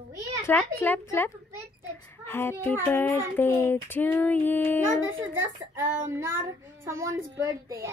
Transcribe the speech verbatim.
Clap, clap, clap. Happy birthday to you. No, this is just um not someone's birthday.